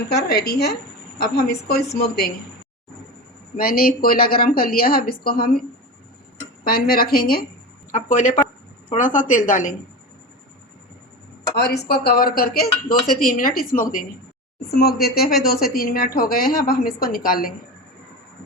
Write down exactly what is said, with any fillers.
कर रेडी है। अब हम इसको स्मोक देंगे। मैंने एक कोयला गरम कर लिया है। अब इसको हम पैन में रखेंगे। अब कोयले पर थोड़ा सा तेल डालेंगे और इसको कवर करके दो से तीन मिनट स्मोक देंगे। स्मोक देते हुए दो से तीन मिनट हो गए हैं। अब हम इसको निकाल लेंगे।